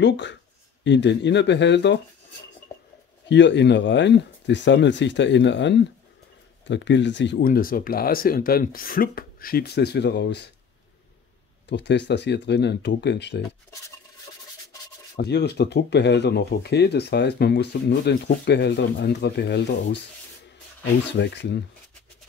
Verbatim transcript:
Plug in den Innerbehälter, hier innen rein, das sammelt sich da innen an, da bildet sich unten so eine Blase und dann flupp, schiebst du es wieder raus. Durch das, dass hier drinnen ein Druck entsteht. Also hier ist der Druckbehälter noch okay, das heißt, man muss nur den Druckbehälter im anderen Behälter aus, auswechseln.